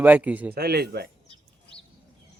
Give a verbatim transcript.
બાકી છે શૈલેષભાઈ